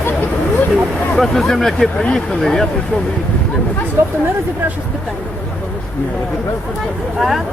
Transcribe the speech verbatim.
Просто земляки приїхали, я прийшов їх підтримати. Тобто не розібравшись питання? Ні, розібравшись.